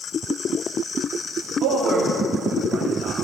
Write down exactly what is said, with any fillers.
Over.